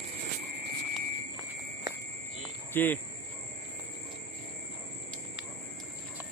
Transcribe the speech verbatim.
जी